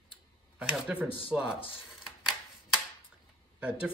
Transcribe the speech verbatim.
I have different slots at different